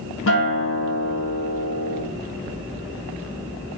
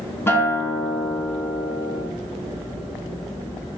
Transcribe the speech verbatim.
(no speech)